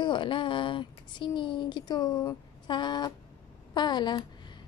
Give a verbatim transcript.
Tengoklah sini gitu. Sapalah.